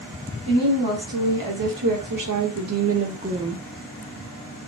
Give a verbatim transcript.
Being lustily as if to exorcise the demon of gloom.